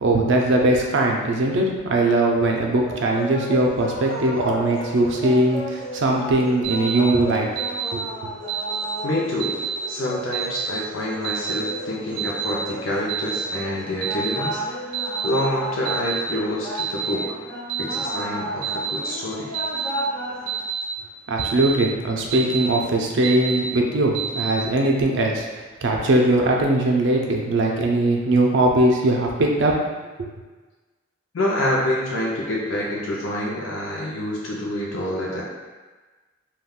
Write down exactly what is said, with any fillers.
Oh, that's the best kind, isn't it? I love when a book challenges your perspective or makes you see something in a new light. Me too. Sometimes I find myself thinking about the characters and their dilemmas long after I have closed the book. It's a sign of a good story. Absolutely. Uh, speaking of staying with you, has anything else captured your attention lately? Like any new hobbies you have picked up? No, I have been trying to get back into drawing. I used to do it all the time.